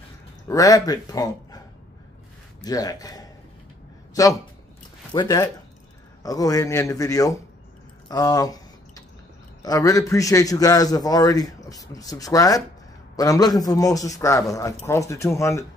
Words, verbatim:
rapid pump jack. So with that, I'll go ahead and end the video. Um, I really appreciate you guys have already subscribed, but I'm looking for more subscribers. I crossed the two hundred